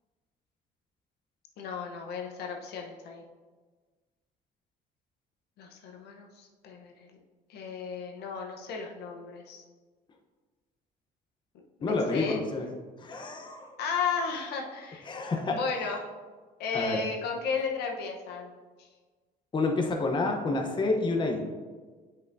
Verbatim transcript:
No, no, voy a necesitar opciones ahí. Los hermanos Peverell. Eh, no, no sé los nombres. No la pedí con sé. opciones. Ah, bueno, A ver, eh, ¿con qué letra empiezan? uno empieza con A, una C y una I.